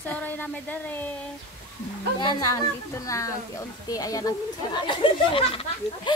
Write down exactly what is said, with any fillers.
Sorry na may dere. Yan na, dito na, unti-unti. Ayan ang